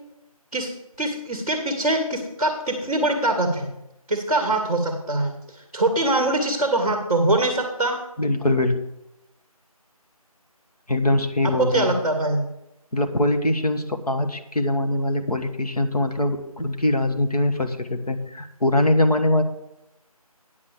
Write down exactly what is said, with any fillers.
किस किस इसके पीछे किसका कितनी बड़ी ताकत है, किसका हाथ हो सकता है। छोटी मामूली चीज का तो हाथ तो हो नहीं सकता। बिल्कुल बिल्कुल एकदम सही। आपको क्या लगता है भाई? मतलब पॉलिटिशियंस तो आज के जमाने वाले पॉलिटिशियंस तो मतलब खुद की राजनीति में फंसे रहते हैं। पुराने जमाने वाले